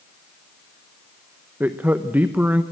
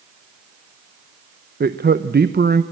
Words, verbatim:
It cut deeper in